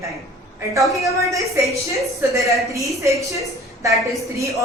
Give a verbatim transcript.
time. And talking about the sections, so there are three sections, that is three